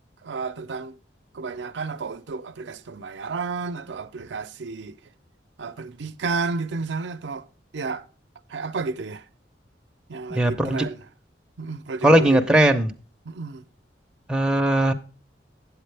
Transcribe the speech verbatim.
uh, tentang kebanyakan apa untuk aplikasi pembayaran atau aplikasi uh, pendidikan gitu misalnya atau ya kayak apa gitu ya yang Ya, lagi tren. project. Mm, Oh, lagi project-project. ngetren. Mm, Eh,